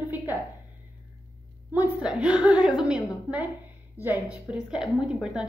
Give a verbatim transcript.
fica muito estranho, resumindo, né? Gente, por isso que é muito importante